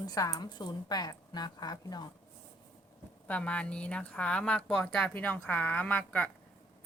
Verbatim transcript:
สามศูนย์แปดนะคะพี่น้องประมาณนี้นะคะมากบอกจ้าพี่น้องขามากกะ